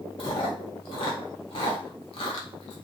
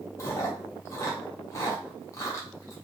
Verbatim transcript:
(no speech)